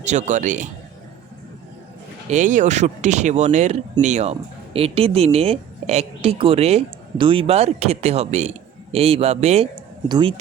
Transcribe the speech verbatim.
সাহায্য করে। এই ওষুধটি সেবনের নিয়ম, এটি দিনে একটি করে দুইবার খেতে হবে। এইভাবে দুই